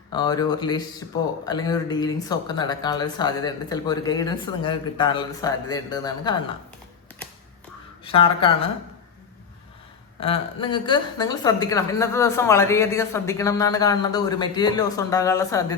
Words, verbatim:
ഒരു റിലേഷൻഷിപ്പോ അല്ലെങ്കിൽ ഒരു ഡീലിങ്സോ ഒക്കെ നടക്കാനുള്ളൊരു സാധ്യതയുണ്ട്. ചിലപ്പോൾ ഒരു ഗൈഡൻസ് നിങ്ങൾക്ക് കിട്ടാനുള്ളൊരു സാധ്യതയുണ്ട് എന്നാണ് കാണുന്നത്. ഷാർക്കാണ്. നിങ്ങൾക്ക് നിങ്ങൾ ശ്രദ്ധിക്കണം, ഇന്നത്തെ ദിവസം വളരെയധികം ശ്രദ്ധിക്കണം എന്നാണ് കാണുന്നത്. ഒരു മെറ്റീരിയൽ ലോസ് ഉണ്ടാകാനുള്ള സാധ്യത